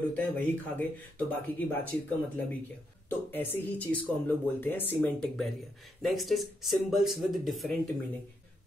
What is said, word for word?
होता है वही खा गए तो बाकी की बातचीत का मतलब ही क्या। तो ऐसे ही चीज को हम लोग बोलते हैं semantic barrier. Next is symbols with different meaning.